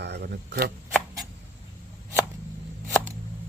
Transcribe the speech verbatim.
ก่อนนะครับ